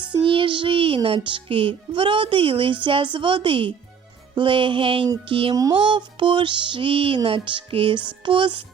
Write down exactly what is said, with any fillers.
Сніжиночки вродилися з води, легенькі, мов пушиночки, спустилися